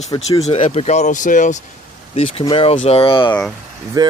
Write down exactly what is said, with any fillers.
For choosing Epic Auto Sales. These Camaros are uh, very